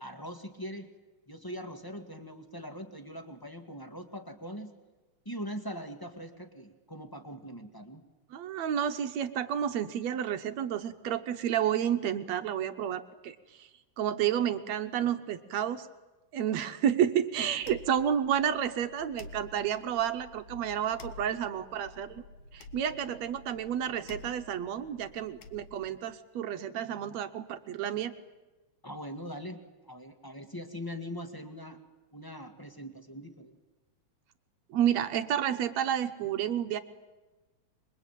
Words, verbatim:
arroz si quiere. Yo soy arrocero, entonces me gusta el arroz, entonces yo lo acompaño con arroz, patacones y una ensaladita fresca que como para complementarlo. Ah, no, sí, sí, está como sencilla la receta, entonces creo que sí la voy a intentar, la voy a probar porque, como te digo, me encantan los pescados. En- Son buenas recetas, me encantaría probarla. Creo que mañana voy a comprar el salmón para hacerlo. Mira que te tengo también una receta de salmón, ya que me comentas tu receta de salmón, te voy a compartir la mía. Ah, bueno, dale, a ver, a ver si así me animo a hacer una, una presentación diferente. Mira, esta receta la descubrí en un viaje